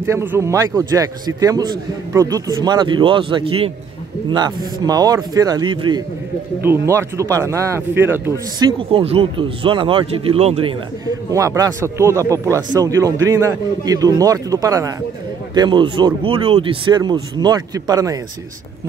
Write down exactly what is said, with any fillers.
Temos o Michael Jackson e temos produtos maravilhosos aqui na maior feira livre do norte do Paraná, feira dos cinco conjuntos, Zona Norte de Londrina. Um abraço a toda a população de Londrina e do norte do Paraná. Temos orgulho de sermos norte paranaenses.